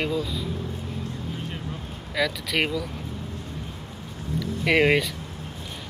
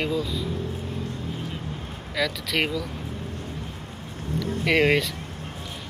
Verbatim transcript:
tables at the table. Anyways,